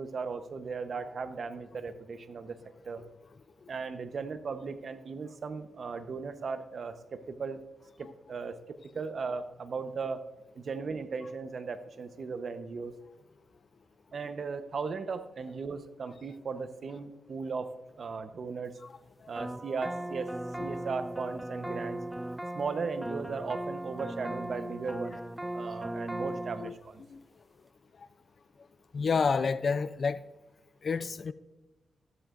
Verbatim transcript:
are also there that have damaged the reputation of the sector, and the general public and even some uh, donors are uh, skeptical skept, uh, skeptical uh, about the genuine intentions and the efficiencies of the N G Os. And uh, thousands of N G Os compete for the same pool of uh, donors, uh, C R, C S, C S R funds and grants. Smaller N G Os are often overshadowed by bigger ones uh, and more established ones. Yeah, like then like it's